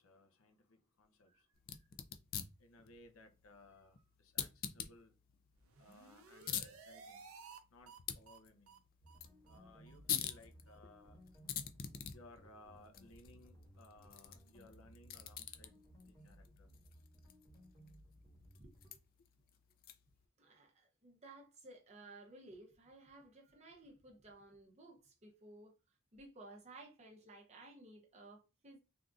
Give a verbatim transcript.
uh, scientific concepts in a way that uh, is accessible uh, and exciting, not overwhelming. Uh, you feel like uh, you're uh, leaning, uh, you're learning alongside the character. That's a relief. I have definitely put down books before because I felt like I need a phys-